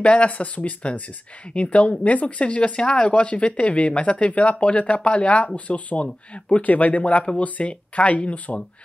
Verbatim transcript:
libera essas substâncias. Então, mesmo que você diga assim, ah, eu gosto de ver T V, mas a T V ela pode atrapalhar o seu sono, porque vai demorar para você cair no sono.